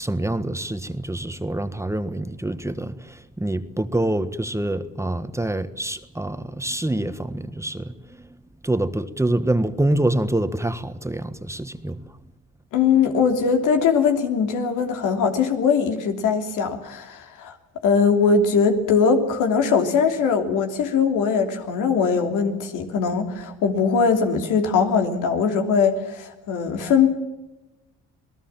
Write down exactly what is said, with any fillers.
什么样的事情，就是说让他认为你就是觉得你不够，就是啊、呃、在事啊、呃、事业方面就是做的不，就是在工作上做的不太好，这个样子的事情有吗？嗯，我觉得这个问题你真的问得很好。其实我也一直在想，呃，我觉得可能首先是我，其实我也承认我也有问题，可能我不会怎么去讨好领导，我只会，呃，分